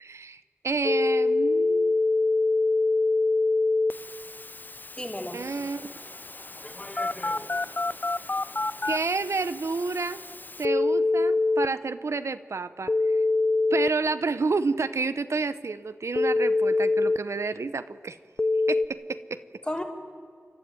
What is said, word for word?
Eh, Dímelo. mm, ¿Qué verdura se usa para hacer puré de papa? Pero la pregunta que yo te estoy haciendo tiene una respuesta que lo que me dé risa porque ¿Cómo?